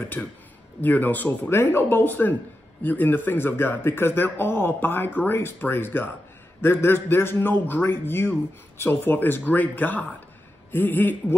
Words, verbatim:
to, you know, so forth. There ain't no boasting you in the things of God, because they're all by grace, praise God. There, there's, there's no great you, so forth. It's great God. He, he